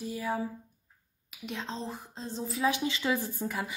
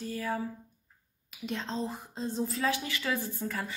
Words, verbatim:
der, der auch äh, so vielleicht nicht still sitzen kann.